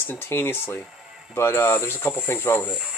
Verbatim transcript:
instantaneously, but uh, there's a couple things wrong with it.